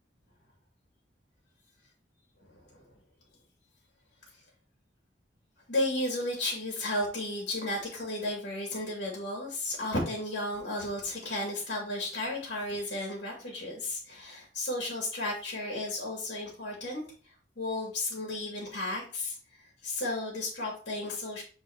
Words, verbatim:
They usually choose healthy, genetically diverse individuals, often young adults who can establish territories and refuges. Social structure is also important. Wolves live in packs, so disrupting social